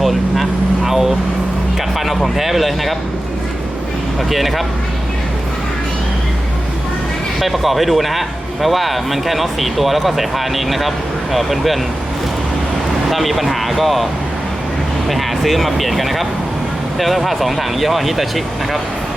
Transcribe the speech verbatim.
คนนะเอากัดฟันเอาของแท้ไปเลยนะครับโอเคนะครับไปประกอบให้ดูนะฮะเพราะว่ามันแค่น็อตสี่ตัวแล้วก็สายพานเองนะครับเพื่อนๆถ้ามีปัญหาก็ไปหาซื้อมาเปลี่ยนกันนะครับเสื้อผ้าสองถังยี่ห้อฮิตาชินะครับ